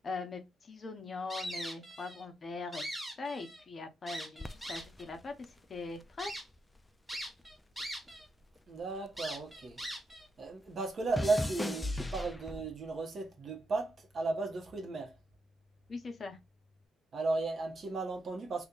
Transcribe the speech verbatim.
euh, mes petits oignons, mes poivrons verts et tout ça. Et puis après, j'ai juste ajouté la pâte et c'était prêt. D'accord, ok. Euh, parce que là, là tu, tu parles d'une recette de pâte à la base de fruits de mer. Oui, c'est ça. Alors, il y a un petit malentendu parce